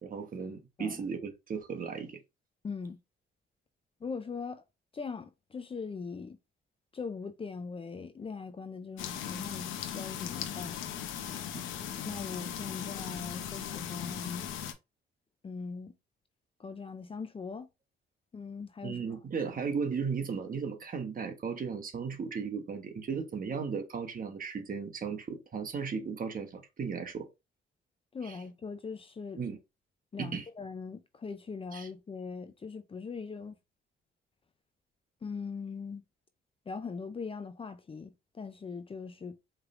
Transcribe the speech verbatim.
然后可能彼此也会更合得来一点。嗯，如果说这样就是以这五点为恋爱观的这种情况，你要怎么办？那我现在就喜欢嗯高质量的相处。嗯，还有什么？嗯，对了，还有一个问题就是你怎么你怎么看待高质量的相处这一个观点？你觉得怎么样的高质量的时间相处，它算是一个高质量相处？对你来说？对我来说，就是嗯两个人可以去聊一些，就是不是一种嗯聊很多不一样的话题，但是就是